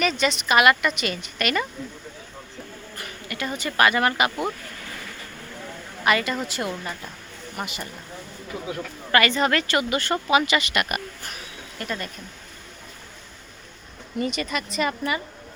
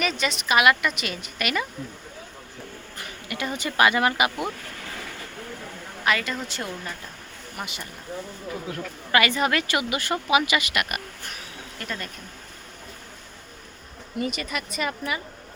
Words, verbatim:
Just কালারটা change, তাই না? এটা হচ্ছে পাজামার কাপড় আর এটা হচ্ছে ওড়নাটা। মাশাআল্লাহ, প্রাইস হবে চোদ্দোশো পঞ্চাশ টাকা। এটা দেখেন, নিচে থাকছে আপনার